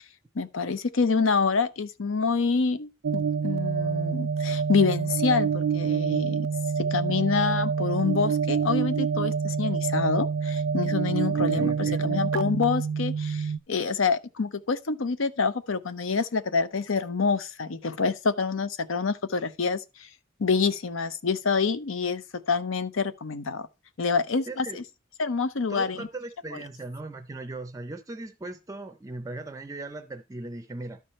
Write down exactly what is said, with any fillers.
Me parece que de una hora es muy, mm, vivencial, porque se camina por un bosque. Obviamente todo está señalizado, en eso no hay ningún problema, pero se camina por un bosque, eh, o sea, como que cuesta un poquito de trabajo, pero cuando llegas a la catarata es hermosa y te puedes tocar unas, sacar unas fotografías bellísimas. Yo he estado ahí y es totalmente recomendado. Le va- es, más, Fíjate, es, es hermoso el lugar todo y parte de la te enamoras. experiencia, ¿no? Me imagino yo. O sea, yo estoy dispuesto, y mi pareja también, yo ya le advertí, le dije, mira.